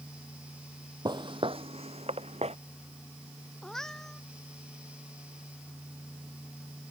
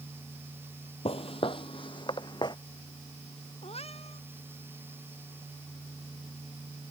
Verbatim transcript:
(no speech)